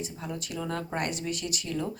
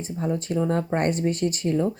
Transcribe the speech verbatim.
ভালো ছিল না, প্রাইস বেশি ছিল।